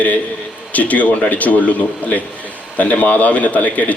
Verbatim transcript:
ചിറ്റിക കൊണ്ട് അടിച്ചു കൊല്ലുന്നു അല്ലേ, തൻ്റെ മാതാവിൻ്റെ തലക്കടിച്ചു